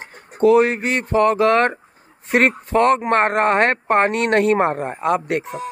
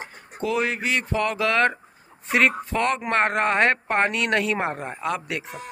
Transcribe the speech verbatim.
कोई भी फॉगर सिर्फ फॉग मार रहा है, पानी नहीं मार रहा है, आप देख सकते हैं।